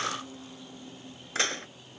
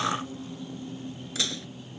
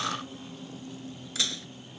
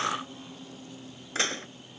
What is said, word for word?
(no speech)